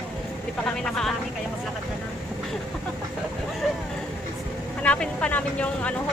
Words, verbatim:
Hindi pa kami nakaami, kaya maglakad na lang. Hanapin pa namin yung ano